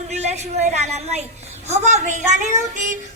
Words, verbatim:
दिल्याशिवाय राहणार नाही. हवा वेगाने नव्हती